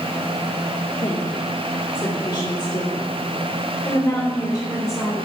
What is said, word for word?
Thank you, said the patient still. And the mountain turns